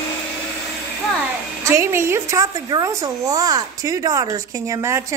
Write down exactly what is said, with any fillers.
But Jamie, you've taught the girls a lot. Two daughters. Can you imagine?